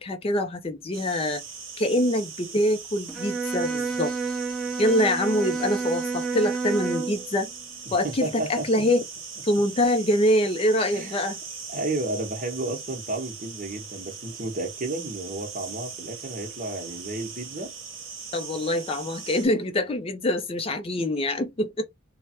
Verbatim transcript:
فاكهة كده وهتدّيها كإنّك بتاكل بيتزا بالضبط. يالّا يا عمو يبقى أنا ف وفّرت لك تَمَن البيتزا وأكّلتك أكلة أهي في منتهى الجمال، إيه رأيك بقى؟ أيوه، أنا باحب أصلًا طعم البيتزا جدًا، بس أنتِ متأكدة إن هو طعمها في الآخر هيطلع يعني زي البيتزا؟ طب والله طعمها كإنّك بتاكل بيتزا بس مش عجين يعني.